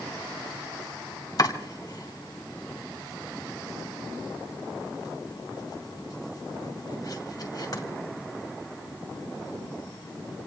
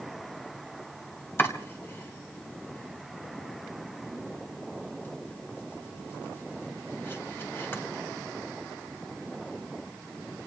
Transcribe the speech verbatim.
(no speech)